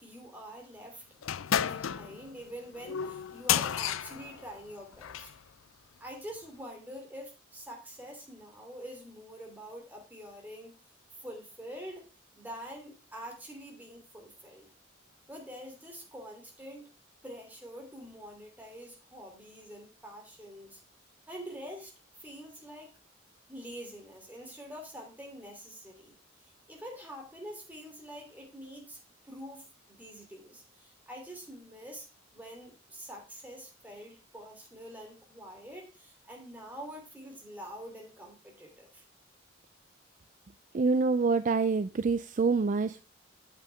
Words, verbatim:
you are left behind even when you are actually trying your best. I just wonder if success now is more about appearing fulfilled than actually being fulfilled. But there's this constant pressure to monetize hobbies and passions, and rest feels like laziness instead of something necessary. Even happiness feels like it needs proof these days. I just miss when success felt personal and quiet, and now it feels loud and competitive. You know what? I agree so much.